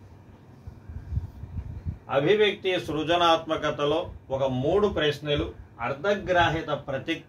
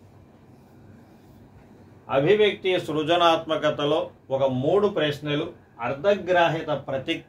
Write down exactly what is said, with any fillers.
అభివ్యక్తి సృజనాత్మకతలో ఒక మూడు ప్రశ్నలు, అర్ధగ్రాహ్యత ప్రతి